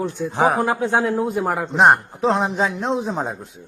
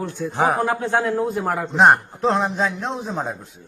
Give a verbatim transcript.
বলছে তখন আপনি জানেন না ও যে মার্ডার করছে? না, তখন আমি জানি না ও যে মার্ডার করছে।